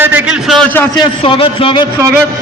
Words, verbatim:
देखील सहर्ष स्वागत स्वागत स्वागत